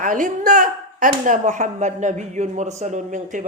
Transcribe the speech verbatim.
alimna anna Muhammad nabiyyun mursalun min qibal